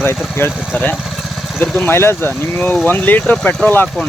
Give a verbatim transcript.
ರೈತರು ಕೇಳ್ತಿರ್ತಾರೆ. ಇದ್ರದ್ದು ಮೈಲೇಜ್ ನೀವು ಒಂದು ಲೀಟ್ರ್ ಪೆಟ್ರೋಲ್ ಹಾಕ್ಕೊಂಡು